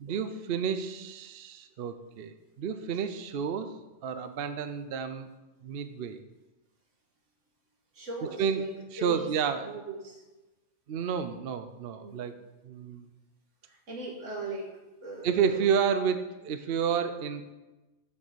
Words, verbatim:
Do you finish okay? Do you finish shows or abandon them midway? Which Shows like mean shows, series, yeah. movies. No, no, no. Like mm, Any uh, like uh, if if you are with if you are in